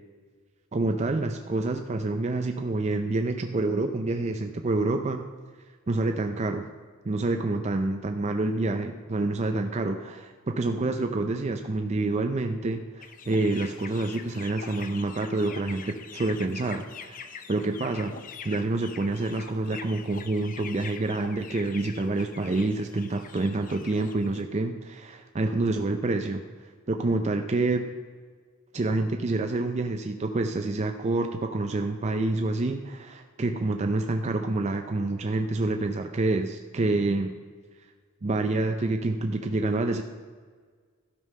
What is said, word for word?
como tal, las cosas para hacer un viaje así como bien, bien hecho por Europa, un viaje decente por Europa, no sale tan caro, no sale como tan, tan malo el viaje, o sea, no sale tan caro, porque son cosas, lo que vos decías, como individualmente, eh, las cosas así pues salen hasta más, más barato de lo que la gente suele pensar. Pero ¿qué pasa? Ya si uno se pone a hacer las cosas ya como un conjunto, un viaje grande, que visitar varios países, que en tanto, en tanto tiempo y no sé qué, ahí es cuando se sube el precio. Pero como tal que si la gente quisiera hacer un viajecito, pues así sea corto, para conocer un país o así, que como tal no es tan caro como, la, como mucha gente suele pensar que es, que varía, que, que, incluye- que llegando a las